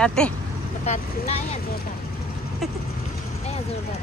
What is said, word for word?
आते बता ना, जोरदार जोरदार